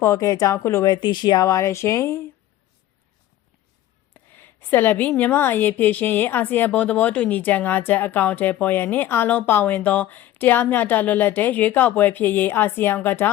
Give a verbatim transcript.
ပေါ်ခဲ့ကြောင်းခုလိုပဲသိရှိရပါတယ်ရှင်ဆက်လက်ပြီးမြန်မာအရေးဖြေရှင်းရေးအာဆီယံဘုံသဘောတူညီချက်၅ချက်အကောင့်ထဲပေါ်ရနှင့်အားလုံးပါဝင်သောတရားမျှတလွတ်လပ်တဲ့ရွေးကောက်ပွဲဖြစ်ရေးအာဆီယံက